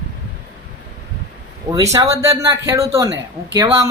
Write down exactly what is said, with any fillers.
વિસાવદરના ખેડૂતોને હું કહેવા